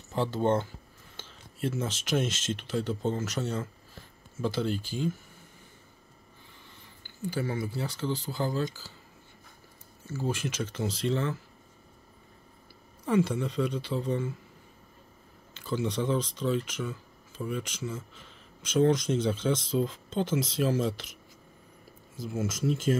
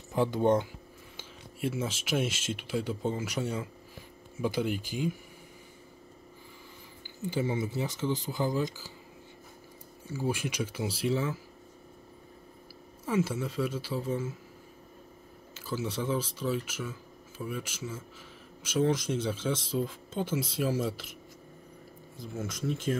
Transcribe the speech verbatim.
padła jedna z części tutaj do podłączenia bateryjki. Tutaj mamy gniazdko do słuchawek, głośniczek tonsila, antenę ferrytową, kondensator strojczy, powietrzny, przełącznik zakresów, potencjometr z włącznikiem.